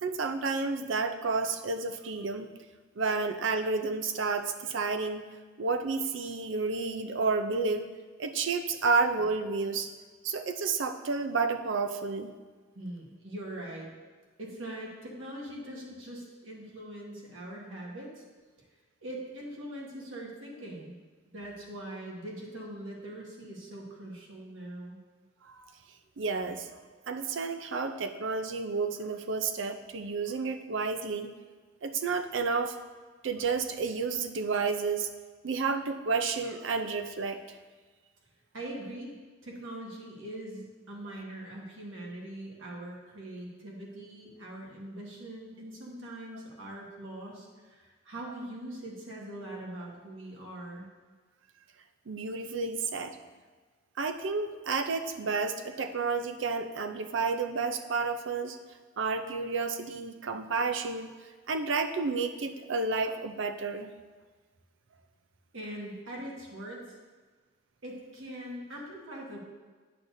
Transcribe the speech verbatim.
And sometimes that cost is the freedom when algorithm starts deciding what we see, read, or believe. It shapes our worldviews. So it's a subtle but a powerful. Mm, you're right. It's like technology doesn't just influence our habits, it influences our thinking. That's why digital literacy is so crucial now. Yes, understanding how technology works in the first step to using it wisely. It's not enough to just use the devices. We have to question and reflect. I agree. Technology is a minor of humanity, our creativity, our ambition, and sometimes our flaws. How we use it says a lot about who we are. Beautifully said. I think at its best, technology can amplify the best part of us, our curiosity, compassion, and try to make it a life better. And at its worst, it can amplify the